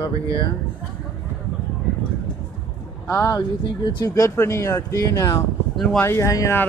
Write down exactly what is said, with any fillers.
Over here. Oh, you think you're too good for New York, do you now? Then why are you hanging out